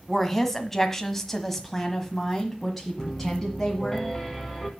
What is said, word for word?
Were his objections to this plan of mine what he pretended they were?